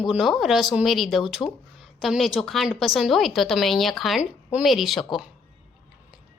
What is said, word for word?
લીંબુનો રસ ઉમેરી દઉં છું. તમને જો ખાંડ પસંદ હોય તો તમે અહીંયા ખાંડ ઉમેરી શકો.